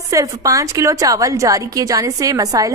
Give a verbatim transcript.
सिर्फ पाँच किलो चावल जारी किए जाने से मसाइल